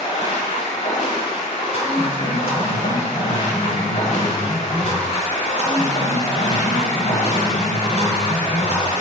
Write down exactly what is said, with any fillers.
(no speech)